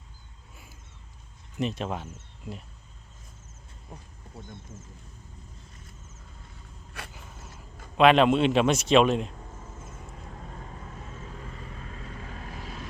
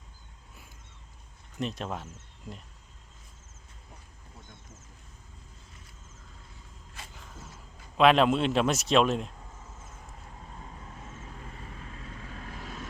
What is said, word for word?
นี่จะหวานเนี่ยหวานแล้วมืออื่นกับมันเกี่ยวเลยเนี่ย